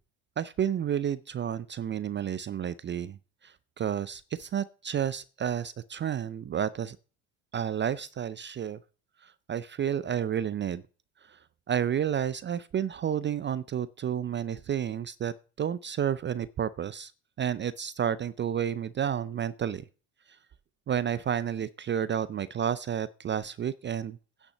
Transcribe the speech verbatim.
I've been really drawn to minimalism lately because it's not just as a trend but as a lifestyle shift I feel I really need. I realize I've been holding onto too many things that don't serve any purpose, and it's starting to weigh me down mentally. When I finally cleared out my closet last weekend,